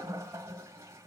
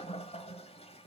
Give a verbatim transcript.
(no speech)